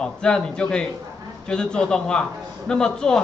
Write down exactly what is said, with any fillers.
好，这样你就可以就是做动画。那么做